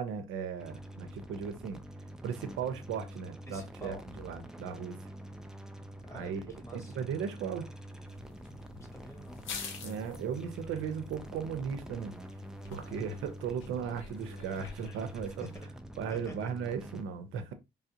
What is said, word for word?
né? É, tipo, eu digo assim, principal esporte, né? Principal. Da, de lá, da Rússia. Aí isso vai desde a escola. É, eu me sinto às vezes um pouco comunista, né? Porque eu tô lutando a arte dos caras lá, mas, mas não é isso não, tá?